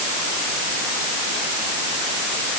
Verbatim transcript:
(no speech)